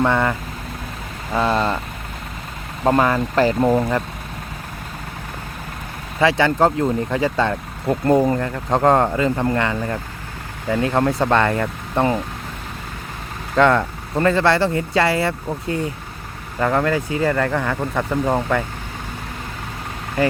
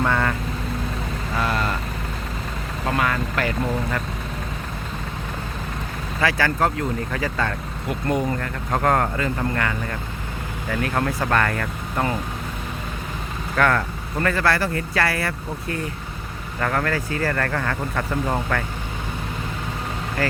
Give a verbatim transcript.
มาประมาณแปดโมงครับถ้าอาจารย์ก๊อฟอยู่นี่เขาจะตัดหกโมงนะครับเขาก็เริ่มทำงานแล้วครับแต่นี้เขาไม่สบายครับต้องก็คนไม่สบายต้องเห็นใจครับโอเคเราก็ไม่ได้ซีเรียสอะไรก็หาคนขับสำรองไปให้